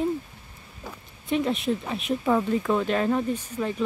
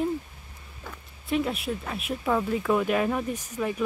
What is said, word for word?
I think I should I should probably go there. I know this is like